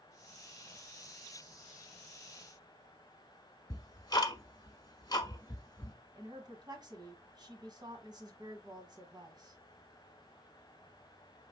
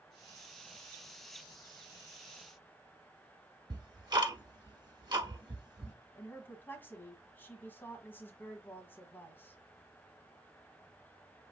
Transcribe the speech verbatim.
In her perplexity, she besought Missus Bergwald's advice.